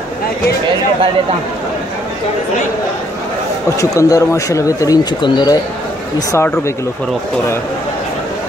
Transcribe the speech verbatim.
और चुकंदर माशाल्लाह बेहतरीन चुकंदर है, ये साठ रुपए किलो फरोख्त हो रहा है।